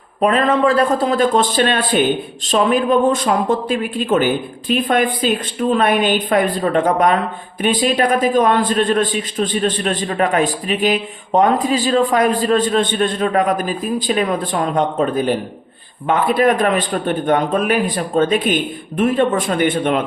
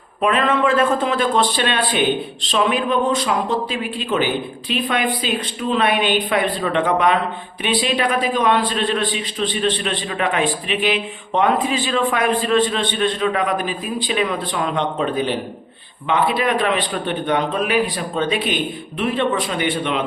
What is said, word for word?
পনেরো নম্বর দেখো তোমাদের কোশ্চেনে আছে সমীর বাবুর সম্পত্তি বিক্রি করে three five six two nine eight five zero টাকা পান। তিনি সেই টাকা থেকে one zero zero six two zero zero zero টাকা স্ত্রীকে, one three zero five zero zero zero zero টাকা তিনি তিন ছেলের মধ্যে সমান ভাগ করে দিলেন। বাকি টাকা গ্রাম স্কোয়ার তৈরি দান করলেন। হিসাব করে দেখি দুইটা প্রশ্ন দিয়েছে তোমাকে।